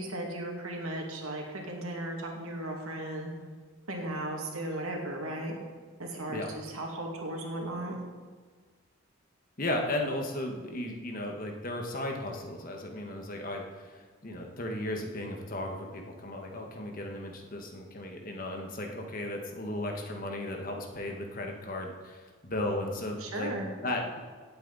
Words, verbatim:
You said you were pretty much like cooking dinner, talking to your girlfriend, cleaning the house, doing whatever, right? As far as Yeah. just household chores and whatnot. Yeah, and also you, you know like there are side hustles as I mean I was like I you know thirty years of being a photographer, people come out like, oh, can we get an image of this, and can we get, you know and it's like, okay, that's a little extra money that helps pay the credit card bill, and so like Sure. that